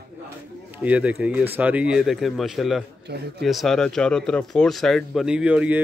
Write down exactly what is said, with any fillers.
ये देखें, ये सारी ये देखें माशाल्लाह, ये सारा चारों तरफ फोर साइड बनी हुई और ये